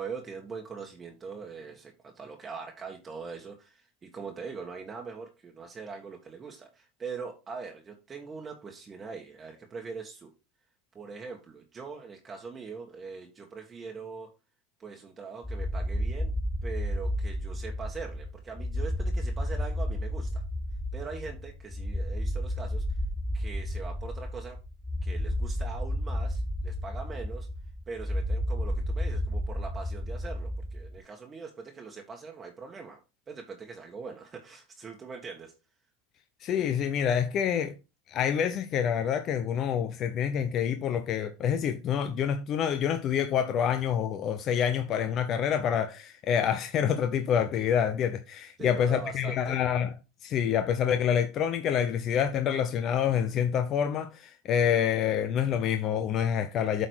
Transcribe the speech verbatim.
Veo, tienes buen conocimiento eh, en cuanto a lo que abarca y todo eso. Y como te digo, no hay nada mejor que uno hacer algo lo que le gusta. Pero, a ver, yo tengo una cuestión ahí. A ver, ¿qué prefieres tú? Por ejemplo, yo, en el caso mío, eh, yo prefiero pues un trabajo que me pague bien, pero que yo sepa hacerle. Porque a mí, yo después de que sepa hacer algo, a mí me gusta. Pero hay gente que sí, he visto los casos, que se va por otra cosa que les gusta aún más, les paga menos, pero se meten como lo que tú me dices, como por la pasión de hacerlo, porque en el caso mío, después de que lo sepa hacer, no hay problema, pues después de que sea algo bueno, tú, tú me entiendes. Sí, sí, mira, es que hay veces que la verdad que uno se tiene que, que ir por lo que, es decir, tú no- yo no, tú no- yo no estudié cuatro años o, o seis años para en una carrera para eh, hacer otro tipo de actividad, ¿entiendes? Y Sí, a pasa pesar de que bastante. la, sí, a pesar de que la electrónica y la electricidad estén relacionados en cierta forma, eh, no es lo mismo, uno es a escala ya